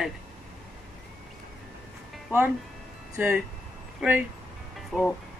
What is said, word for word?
One, two, three, four.